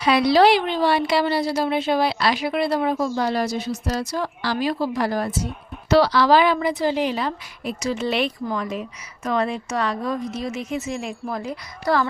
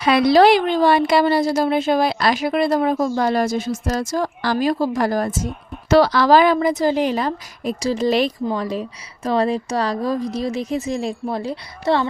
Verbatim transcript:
Hello everyone, কেমন আছো তোমরা সবাই? আশা করি তোমরা খুব ভালো আছো, সুস্থ আছো। আমিও খুব ভালো আছি। তো আবার আমরা চলে এলাম একটু লেক মলে। তোমাদের তো আগেও ভিডিও দেখেছি লেক মলে। তো আমরা